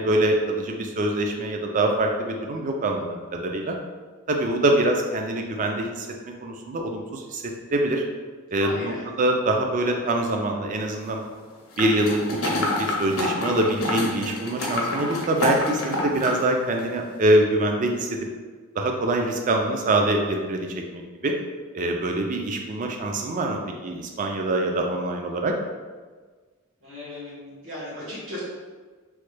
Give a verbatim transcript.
Böyle kalıcı bir sözleşme ya da daha farklı bir durum yok anladığım kadarıyla. Tabii, bu da biraz kendini güvende hissetme konusunda olumsuz hissettirebilir. Eee, bu noktada daha böyle tam zamanlı en azından bir yıllık, iki yıllık bir sözleşme alabileceğin bir iş bulma şansın olursa belki senin de biraz daha kendini, eee, güvende hissedip daha kolay risk almanı sağlayabilir kredi çekmek gibi. Eee, böyle bir iş bulma şansın var mı peki İspanya'da ya da online olarak? Emm, yani, açıkças